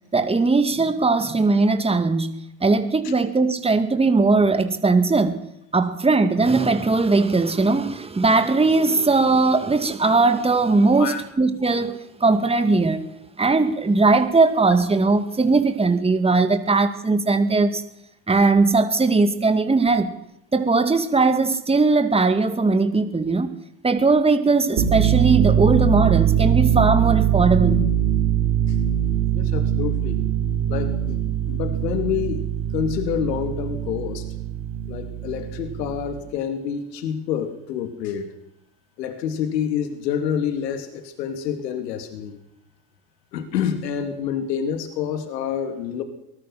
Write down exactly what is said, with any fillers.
The initial costs remain a challenge. Electric vehicles tend to be more expensive upfront than the petrol vehicles, you know. Batteries, uh, which are the most crucial component here, and drive their cost, you know, significantly, while the tax incentives and subsidies can even help. The purchase price is still a barrier for many people, you know. Petrol vehicles, especially the older models, can be far more affordable. Yes, absolutely. Like, but when we consider long-term cost, like electric cars can be cheaper to operate. Electricity is generally less expensive than gasoline, and maintenance costs are low.